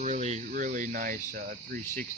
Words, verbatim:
Really, really nice uh, three sixty.